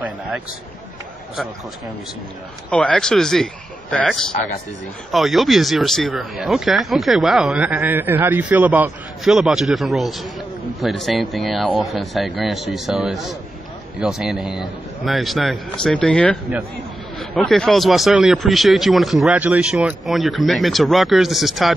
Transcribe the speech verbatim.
Playing the X. That's what Coach Cam seen me. Oh, X or the Z? The X? X? I got the Z. Oh, you'll be a Z receiver. Yes. Okay. Okay. Wow. And, and, and how do you feel about feel about your different roles? We play the same thing in our offense at Grand Street, so it's it goes hand in hand. Nice, nice. Same thing here? Yes. Okay, fellas. Well, I certainly appreciate you. I want to congratulate you on, on your commitment to Rutgers. This is Todd